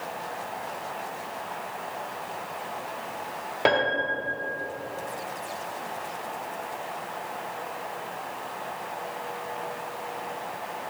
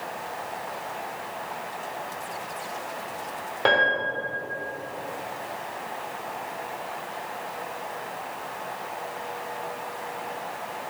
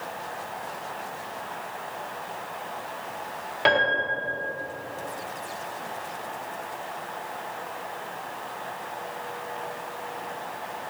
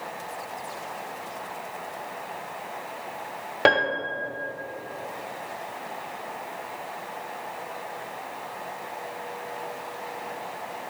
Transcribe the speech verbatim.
(no speech)